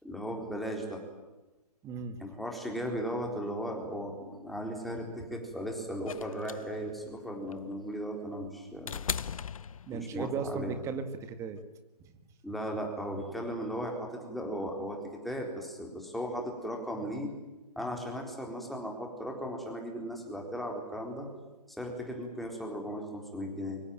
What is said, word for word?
اللي هو ببلاش ده. مم. يعني حوار شجابي دوت اللي هو هو علي سعر التيكت، فلسه الاوفر رايح جاي، بس الاوفر المقبولي دوت انا مش يعني مش شجابي موافق اصلا عليه. بيتكلم في تيكيتات. لا لا هو بيتكلم اللي هو حاطط لي، لا هو هو تيكيتات بس بس هو حاطط رقم ليه. انا عشان اكسب مثلا احط رقم عشان اجيب الناس اللي هتلعب والكلام ده، سعر التيكت ممكن يوصل أربعمية خمسمية جنيه.